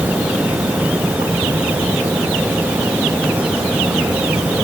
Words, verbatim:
(no speech)